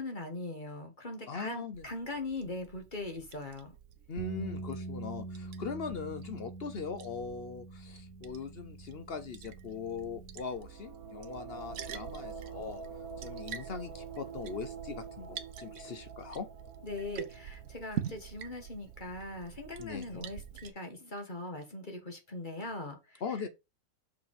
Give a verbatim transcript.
는 아니에요. 그런데 간 아 네. 간간이 네 볼 때 있어요. 음 그러시구나. 그러면은 좀 어떠세요? 어 뭐 요즘 지금까지 이제 보아 오신 영화나 드라마에서 좀 인상이 깊었던 오에스티 같은 거 좀 있으실까요? 네. 제가 갑자기 질문하시니까 생각나는 네. 오에스티가 있어서 말씀드리고 싶은데요. 어 네.